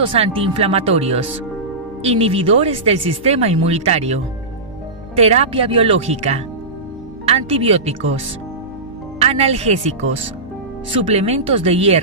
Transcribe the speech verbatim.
antiinflamatorios, inhibidores del sistema inmunitario, terapia biológica, antibióticos, analgésicos, suplementos de hierro.